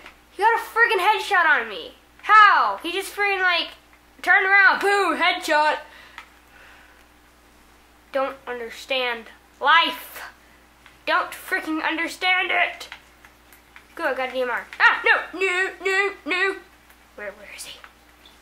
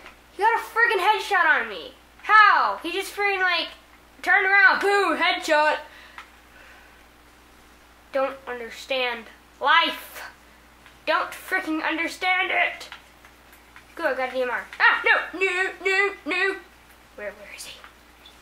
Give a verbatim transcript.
He got a friggin' headshot on me. How? He just friggin' like turned around, boom, headshot. Don't understand life. Don't freaking understand it. Good, I got a D M R. Ah, no, no, no, no. Where, where is he?